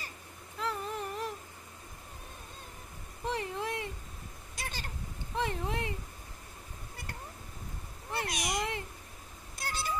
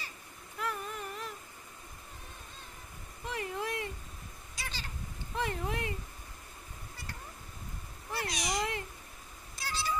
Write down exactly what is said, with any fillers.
Ôi ôi. Ôi ôi. Ôi ôi.